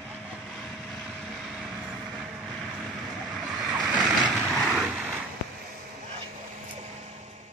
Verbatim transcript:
(no speech)